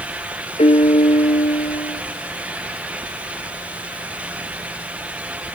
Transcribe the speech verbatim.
(no speech)